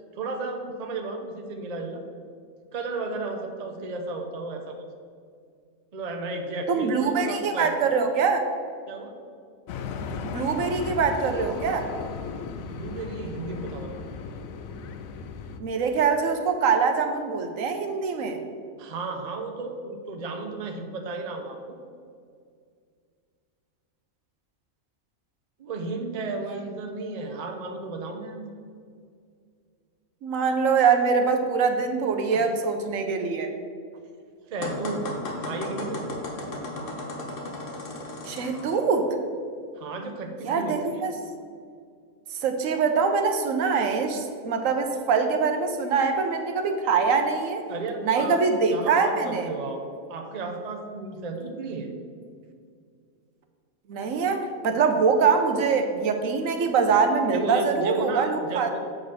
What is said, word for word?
थोड़ा सा समझ लो आप उसी से मिला जुला, कलर वगैरह हो सकता है उसके जैसा होता हो, ऐसा कुछ। मतलब मैं तुम एग्जैक्टली ब्लूबेरी की बात कर रहे हो क्या? क्या हुआ? ब्लूबेरी की बात कर रहे हो क्या? ब्लूबेरी हिंदी में बताओ। मेरे ख्याल से उसको काला जामुन बोलते हैं हिंदी में। हाँ हाँ, वो तो तो जामुन तो मैं हिंट बता ही रहा हूँ आपको। वो हिंट है, वो आंसर नहीं है। हार मानो तो बताऊं मैं आंसर? मान लो यार, मेरे पास पूरा दिन थोड़ी है अब सोचने के लिए। शहतूत खाई नहीं? शहतूत? हाँ, जो खट्टी सी यार देखो, होती है। मैं सच्ची बताऊं, मैंने सुना है इस मतलब इस फल के बारे में सुना है, पर मैंने कभी खाया नहीं है, अरे यार, ना ही कहाँ कभी देखा कहाँ है कहाँ मैंने। फंसे हो आप? आपके आसपास शहतूत नहीं है? नहीं है मतलब होगा, मुझे यकीन है कि बाजार में देखो मिलता यार, जरूर देखो ना, होगा, लोग खा। जब